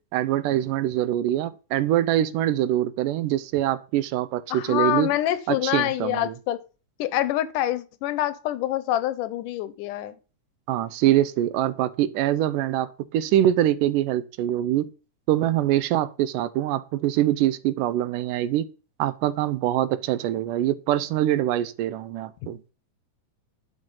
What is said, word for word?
Advertisement जरूरी है, आप एडवर्टाइजमेंट जरूर करें जिससे आपकी शॉप अच्छी हाँ चलेगी, मैंने सुना अच्छी है ये इनकम होगी। आजकल कि एडवर्टाइजमेंट आजकल बहुत ज्यादा जरूरी हो गया है। हाँ सीरियसली। और बाकी एज अ फ्रेंड आपको किसी भी तरीके की हेल्प चाहिए होगी तो मैं हमेशा आपके साथ हूँ, आपको किसी भी चीज़ की प्रॉब्लम नहीं आएगी, आपका काम बहुत अच्छा चलेगा, ये पर्सनली एडवाइस दे रहा हूँ मैं आपको।